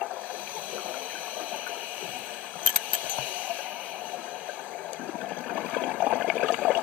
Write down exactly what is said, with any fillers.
(no speech)